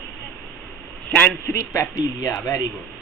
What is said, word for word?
Sensory papilia, very good.